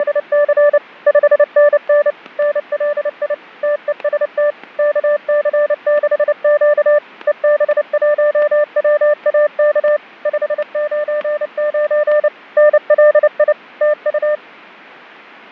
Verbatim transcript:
(no speech)